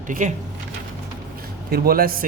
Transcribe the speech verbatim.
ठीक है। फिर बोला